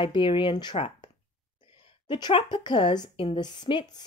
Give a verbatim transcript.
Iberian trap. The trap occurs in the Smiths